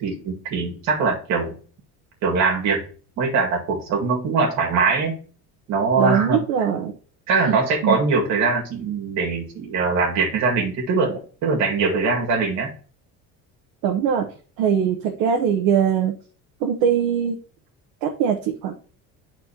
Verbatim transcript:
thì thì chắc là kiểu kiểu làm việc với cả là cuộc sống nó cũng là thoải mái ấy. Nó Đó là chắc là nó sẽ có nhiều thời gian chị để chị ờ, làm việc với gia đình, thế tức là tức là dành nhiều thời gian với gia đình á. đúng rồi. Thì thật ra thì ờ, công ty cách nhà chị khoảng